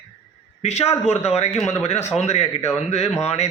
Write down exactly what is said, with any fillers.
விஷால் பொறுத்த வரைக்கும் வந்து பார்த்திங்கன்னா சௌந்தர்யா கிட்ட வந்து மானே